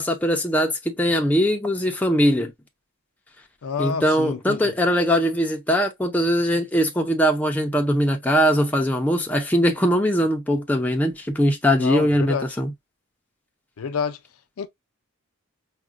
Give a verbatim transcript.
passar pelas cidades que têm amigos e família. Ah, sim, Então, tanto entendi. era legal de visitar, quanto às vezes a gente- eles convidavam a gente para dormir na casa ou fazer um almoço, a fim de economizando um pouco também, né? Tipo, em estadia Não, e verdade. alimentação. Verdade.